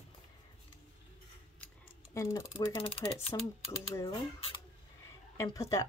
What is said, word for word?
And we're going to put some glue and put that